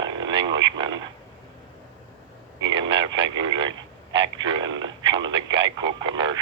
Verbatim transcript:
an Englishman. He, as a matter of fact, he was an actor in some of the Geico commercials.